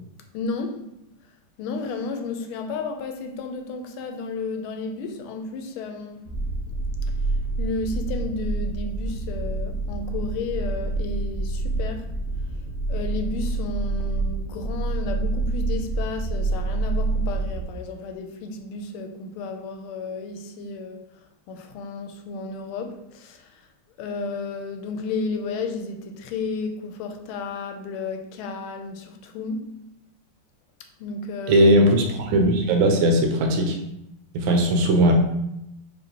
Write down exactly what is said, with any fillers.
Non, non, vraiment, je me souviens pas avoir passé tant de temps que ça dans le, dans les bus. En plus, euh, le système de, des bus euh, en Corée euh, est super. Euh, les bus sont grands, on a beaucoup plus d'espace. Ça n'a rien à voir comparé à, par exemple, à des Flixbus euh, qu'on peut avoir euh, ici euh, en France ou en Europe. Euh, donc les, les voyages, ils étaient très confortables, calmes surtout. Donc, euh, Et en plus, prendre le bus là-bas, c'est assez pratique. Enfin, ils sont souvent là.